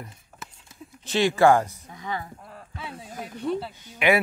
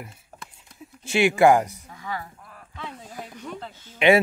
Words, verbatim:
Chicas. Ajá. Ay, no, yo me